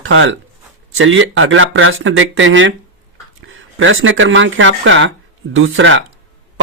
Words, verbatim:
थल। चलिए अगला प्रश्न देखते हैं। प्रश्न क्रमांक है आपका दूसरा,